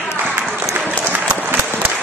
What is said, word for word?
(no speech)